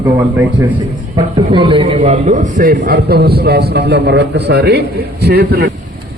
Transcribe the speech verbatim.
దయచేసి పట్టుకోలేని వాళ్ళు సేమ్ అర్థ విశ్వాసంలో మరొకసారి చేతులు